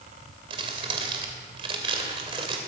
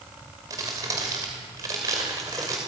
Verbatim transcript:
(no speech)